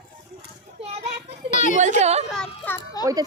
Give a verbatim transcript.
কি বলছো? ওইটা